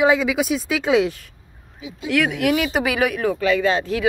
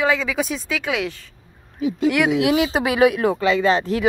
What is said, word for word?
Like because he's ticklish. You you need to be look, look like that. He